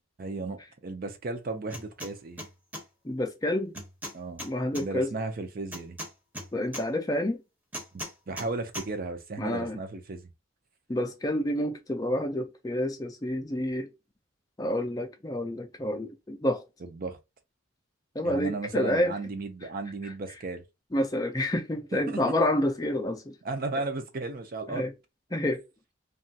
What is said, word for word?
هي نقطة الباسكال. طب وحدة قياس ايه؟ الباسكال. اه وحدة قياس. درسناها في الفيزياء دي. انت عارفها يعني؟ بحاول افتكرها بس احنا ما درسناها في الفيزياء. باسكال دي ممكن تبقى وحدة قياس يا سيدي. هقول لك هقول لك هقول لك الضغط. الضغط. طب يعني انا عليك مثلا الآية عندي مية عندي مية باسكال. مثلا. انت انت عبارة عن باسكال اصلا. انا انا باسكال ماشي على الارض. ايوه ايوه.